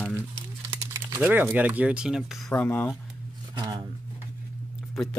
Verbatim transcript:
Um, there we go. We got a Giratina promo um, with the